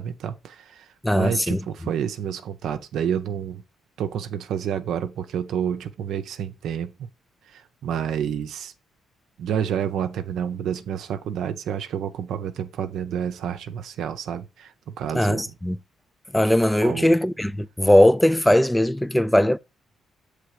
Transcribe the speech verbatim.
e tal. Ah, Mas, sim, tipo, sim. foi esse meus contatos. Daí eu não tô conseguindo fazer agora porque eu tô, tipo, meio que sem tempo. Mas já já eu vou terminar uma das minhas faculdades e eu acho que eu vou ocupar meu tempo fazendo essa arte marcial, sabe? No Ah, caso, sim. Olha, mano, eu te como. recomendo. Volta e faz mesmo, porque vale a